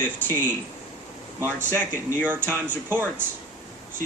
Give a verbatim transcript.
fifteen. March second, New York Times reports